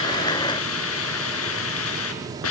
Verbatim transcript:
(no speech)